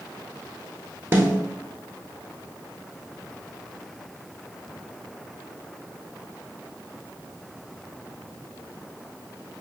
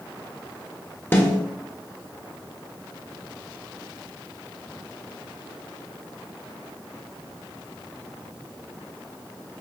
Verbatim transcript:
(no speech)